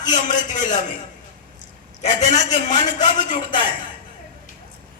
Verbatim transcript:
की अमृत वेला में कहते ना कि मन कब जुड़ता है,